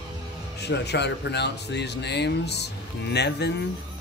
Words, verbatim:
Should I try to pronounce these names? Nevin